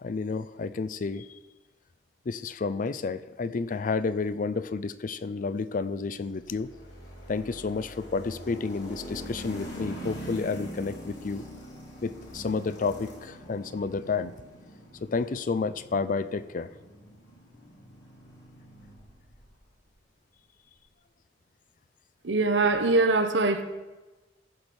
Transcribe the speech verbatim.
And you know, I can say this is from my side. I think I had a very wonderful discussion, lovely conversation with you. Thank you so much for participating in this discussion with me. Hopefully, I will connect with you with some other topic and some other time. So, thank you so much. Bye bye. Take care. Yeah, here also I